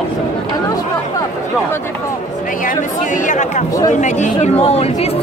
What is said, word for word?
Ah non, je ne pars pas, parce que je me défends. Il y a un monsieur hier à Carrefour, il m'a dit, ils m'ont enlevé